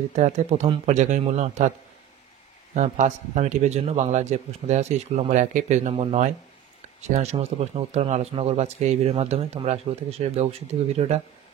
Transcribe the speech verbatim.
তাতে প্রথম পর্যায়ক্রমিক মূল্যায়ন অর্থাৎ ফার্স্ট সামেটিভের জন্য বাংলার যে প্রশ্ন দেওয়া আছে স্কুল নম্বর একে পেজ নম্বর নয়, সেখানে সমস্ত প্রশ্ন উত্তর আলোচনা করবো আজকে এই ভিডিওর মাধ্যমে। তোমরা শুরু থেকে শেষ অবশ্যই থেকে ভিডিওটা